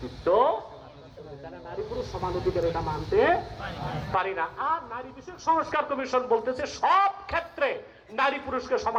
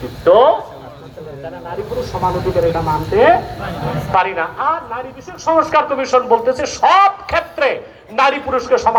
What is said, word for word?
তো নারী পুরুষ সমান অধিকার এটা মানতে পারি না। আর নারী বিষয়ক সংস্কার কমিশন বলতেছে সব ক্ষেত্রে নারী পুরুষকে সমান